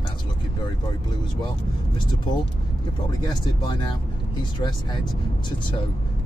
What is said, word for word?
That's looking very, very blue as well. Mister Paul, you probably guessed it by now, he's dressed head to toe